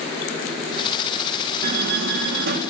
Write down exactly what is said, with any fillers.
(no speech)